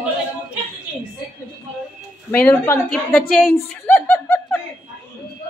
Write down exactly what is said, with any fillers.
Mayroon pang keep the change.